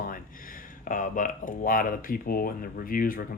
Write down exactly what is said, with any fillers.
fine. Uh, but a lot of the people in the reviews were